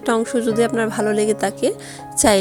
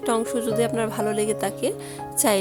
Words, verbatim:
অংশ যদি আপনার ভালো লেগে থাকে চাই